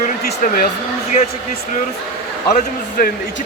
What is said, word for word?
Görüntü işleme yazılımımızı gerçekleştiriyoruz. Aracımız üzerinde iki